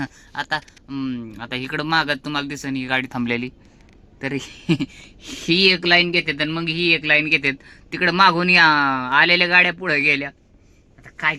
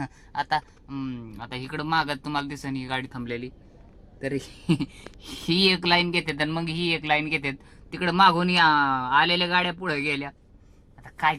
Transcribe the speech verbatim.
आता आता इकडं मागत तुम्हाला दिसन ही गाडी थांबलेली, तर ही एक लाईन घेतात आणि मग ही एक लाईन घेतात. तिकडं मागून आलेल्या गाड्या पुढे गेल्या. आता काय